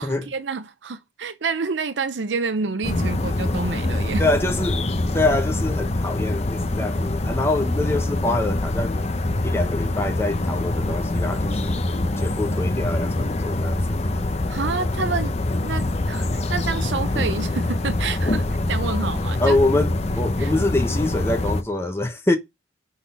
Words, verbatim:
天哪，那那一段时间的努力成果就都没了耶。对啊，就是对啊，就是很讨厌，就是这样子、啊。然后那就是花了好像一两个礼拜在讨论的东西，然后就是全部推掉要重做这样子。啊，他们那那这样收费这样问好吗？呃，我们我我们是领薪水在工作的，所以。